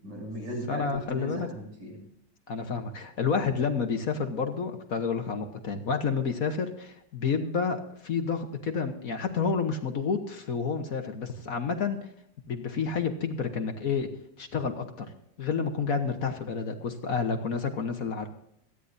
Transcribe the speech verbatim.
بس ميزات انا خلي ميزات بالك، كتير. انا فاهمك. الواحد لما بيسافر برضه كنت عايز اقول لك على نقطه تاني. الواحد لما بيسافر بيبقى في ضغط كده، يعني حتى هو لو مش مضغوط في وهو مسافر، بس عامه بيبقى في حاجه بتجبرك انك ايه تشتغل اكتر، غير لما تكون قاعد مرتاح في بلدك وسط اهلك وناسك والناس اللي عارفه.